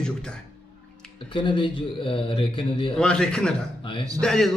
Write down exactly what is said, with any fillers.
joogtaa Kennedy reer Kennedy waa reer Canada